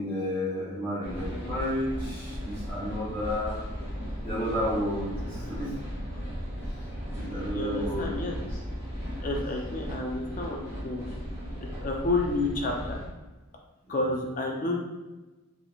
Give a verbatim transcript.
the marriage is another, another world. Yes, yes, I think I understand what you're saying. It's a whole new chapter because I don't